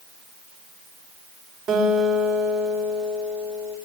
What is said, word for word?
(no speech)